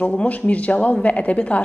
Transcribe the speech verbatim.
Olmuş Mir Cəlal və ədəbi tarix